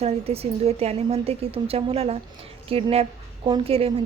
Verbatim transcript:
तिथे सिंधू येते आणि म्हणते की तुमच्या मुलाला किडनॅप कोण केले म्हणजे